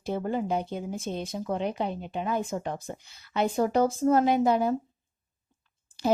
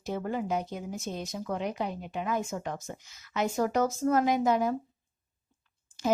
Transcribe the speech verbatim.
Table ഉണ്ടാക്കിയതിന് ശേഷം കുറെ കഴിഞ്ഞിട്ടാണ് ഐസോടോപ്സ്. ഐസോടോപ്സ് എന്ന് പറഞ്ഞാൽ എന്താണ്?